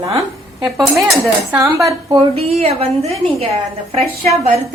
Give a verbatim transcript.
எப்பவுமே அந்த சாம்பார் பொடியை வந்து நீங்க அந்த ஃப்ரெஷ்ஷா வறுத்து